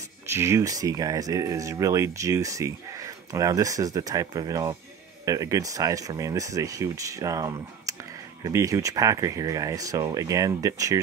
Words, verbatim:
juicy, guys. It is really juicy. Now this is the type of, you know, a, a good size for me, and this is a huge, um, gonna be a huge packer here, guys. So again, cheers.